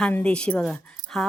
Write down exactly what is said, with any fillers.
खानदेशी बघा. हा